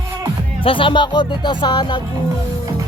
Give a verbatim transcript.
Sasama ko dito sa nag